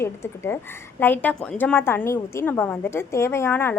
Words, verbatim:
எடுத்துக்கிட்டு லைட்டாக கொஞ்சமாக தண்ணி ஊற்றி நம்ம வந்துட்டு தேவையான அளவு